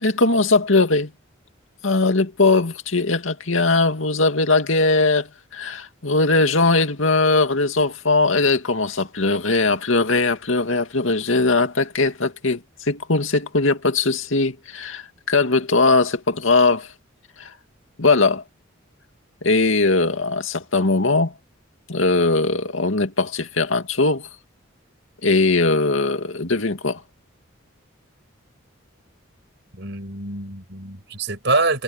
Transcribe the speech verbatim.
Elle commence à pleurer. Ah, le pauvre, tu es irakien, vous avez la guerre, vous- les gens, ils meurent, les enfants. Elle, elle commence à pleurer, à pleurer, à pleurer, à pleurer. Je dis, ah, t'inquiète, t'inquiète, c'est cool, c'est cool, il n'y a pas de souci. Calme-toi, c'est pas grave. Voilà. Et euh, à un certain moment, euh, on est parti faire un tour. Et euh, devine quoi? Hmm, je sais pas,